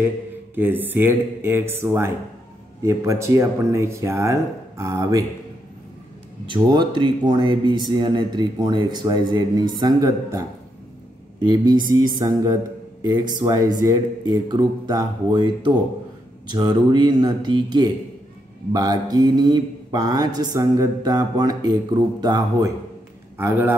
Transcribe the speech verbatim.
કે Z x Y એ પછી આપણને ખ્યાલ આવે। જો ત્રિકોણ એબીસી અને ત્રિકોણ એક્સ વાય ઝેડ ની સંગતતા એબીસી સંગત એક્સ વાય ઝેડ એકરૂપતા હોય તો જરૂરી નથી કે બાકીની પાંચ સંગતતા પણ એકરૂપતા હોય। આગળ